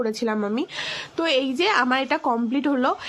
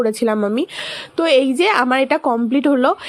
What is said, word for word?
করেছিলাম আমি। তো এই যে আমার এটা কমপ্লিট হলো।